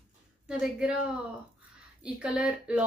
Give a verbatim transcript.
నా దగ్గర ఈ కలర్